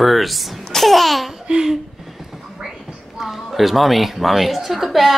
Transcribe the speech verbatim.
Burrs. Great. Well, here's mommy. Mommy. Just took a bath.